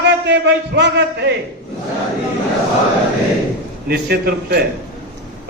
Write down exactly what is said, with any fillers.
स्वागत है भाई, स्वागत है। निश्चित रूप से